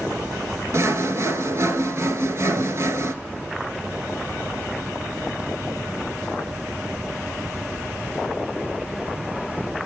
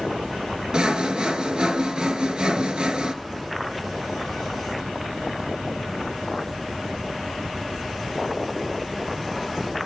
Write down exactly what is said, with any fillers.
(no speech)